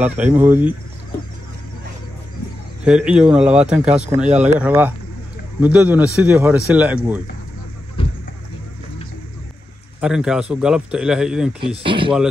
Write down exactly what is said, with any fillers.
qiimahoodii heer iyaguna labaatan kaas kun ayaa laga rabaa muddaduna sidii hore si la ag way arrinkaasu galabta ilaahay idankiisa waa